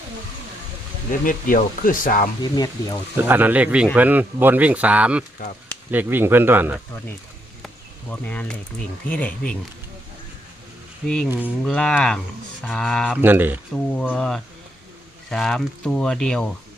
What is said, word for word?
เลขเม็ดเดียวคือสามเลขเม็ดเดียวอันนั้นเลขวิ่งเพิ่นบนวิ่งสามครับเลขวิ่งเพิ่นตัวนั้นตัวนี้บัวแมนเลขวิ่งพี่เด็กวิ่งวิ่งล่างสามนั่นเองตัวสามตัวเดียว